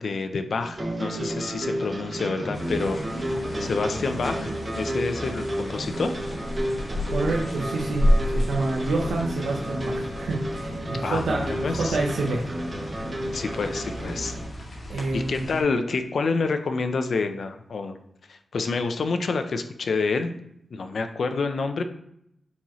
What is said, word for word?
de, de Bach, no sé si así se pronuncia, ¿verdad? Pero Sebastian Bach, ese es el compositor. Correcto, sí, sí, se llama Johann Sebastian Bach. Ah, J S B. Sí, pues, sí, pues. Eh, ¿Y qué tal? ¿Qué, ¿Cuáles me recomiendas de él? Oh, pues me gustó mucho la que escuché de él. No me acuerdo el nombre,